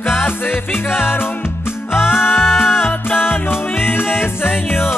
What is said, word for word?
nunca se fijaron a tan humilde señor.